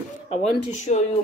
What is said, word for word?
I want to show you